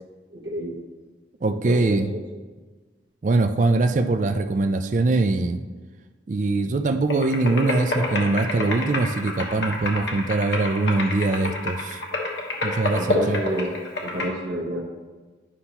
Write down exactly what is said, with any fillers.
Increíble. Ok, bueno Juan, gracias por las recomendaciones y, y yo tampoco vi ninguna de esas que nombraste a lo último, así que capaz nos podemos juntar a ver alguna un día de estos. Muchas gracias, che. Dale, me parece genial.